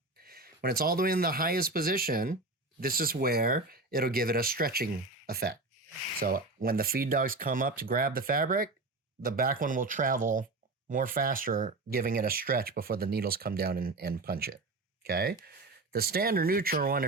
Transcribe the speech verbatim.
When it's all the way in the highest position, this is where it'll give it a stretching effect. So when the feed dogs come up to grab the fabric, the back one will travel more faster, giving it a stretch before the needles come down and, and punch it. Okay. The standard neutral one